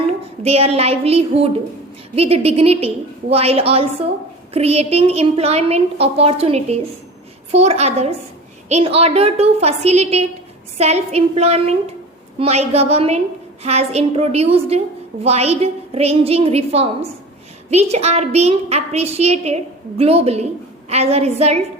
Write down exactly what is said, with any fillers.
their livelihood with dignity while also creating employment opportunities for others. In order to facilitate self-employment, my government has introduced wide-ranging reforms which are being appreciated globally. As a result,